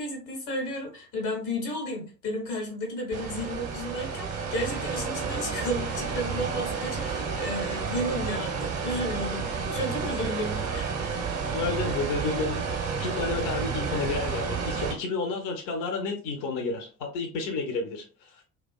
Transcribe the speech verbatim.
Ciddi söylüyorum. Hani ben büyücü olayım. Benim karşımdaki de benim zihnim okuzundayken gerçekten işin içine çıkalım. Çıkabilemez bir e, yapım yarattı. Üzülüyorum. Çok üzülüyorum. Öyle böyle iki tane artık ilk ona girer. iki bin ondan sonra çıkanlar da net ilk ona girer. Hatta ilk beşe bile girebilir.